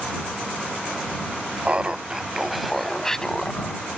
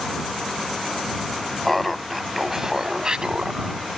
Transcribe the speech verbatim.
I don't need no fire starter.